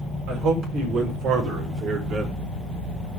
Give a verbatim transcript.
I hope he went farther and fared better.